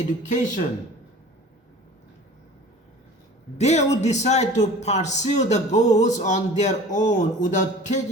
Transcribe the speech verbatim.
education. They would decide to pursue the goals on their own without taking